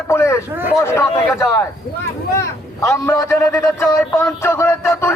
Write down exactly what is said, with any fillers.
Police বসা থেকে যায়। আমরা জেনে দিতে চাই পঞ্চগড়ের